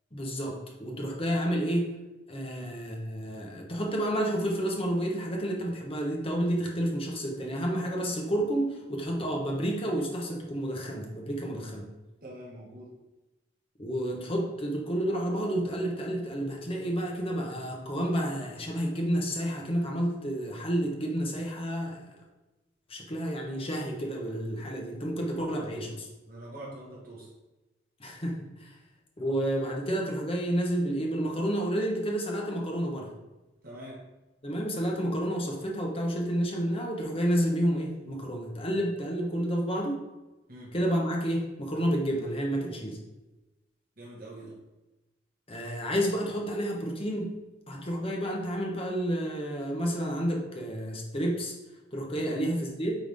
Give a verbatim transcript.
بالضبط، وتروح جاي عامل إيه، آآ تحط بقى ملح وفلفل أسمر وبقية الحاجات اللي أنت بتحبها دي، التوابل دي تختلف من شخص للتاني، أهم حاجة بس الكركم وتحط آه بابريكا ويستحسن تكون مدخنة، بابريكا مدخنة. تمام موجود. وتحط د كل دول على بعض وتقلّب، تقلّب، تقلّب، هتلاقي بقى كده بقى القوام بقى شبه الجبنة السايحة أكنك عملت حلة جبنة سايحة، شكلها يعني شهي كده بالحالة دي، أنت ممكن تاكلها بعيش أصلًا. انا جوعت وانت بتوصف. وبعد كده تروح جاي نازل بالإيه، بالمكرونة already أنت كده سلقت مكرونة برّه. تمام. تمام، سلقت مكرونة وصفيتها وبتاع وشِلت النشا منها وتروح جاي نازل بيهم إيه، المكرونة، تقلّب، تقلّب كل ده في بعضه، امم. كده بقى معاك إيه، مكرونة بالجبنة اللي هي الmac and cheese. جامد قوي ده. آآ عايز بقى تحط عليها بروتين، هتروح جاي بقى أنت عامل بقى ال مثلًا عندك strips تروح جاي قاليها في الزيت.